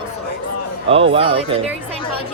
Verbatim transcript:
Oh wow, okay. Very Scientology